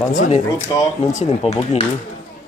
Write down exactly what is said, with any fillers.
Non siete, non siete un po' pochini?